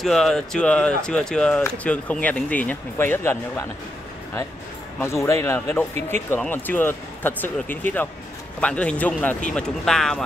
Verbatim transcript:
Chưa chưa chưa chưa chưa không nghe tiếng gì nhé, mình quay rất gần cho các bạn này. Đấy. Mặc dù đây là cái độ kín khít của nó còn chưa thật sự là kín khít đâu. Các bạn cứ hình dung là khi mà chúng ta mà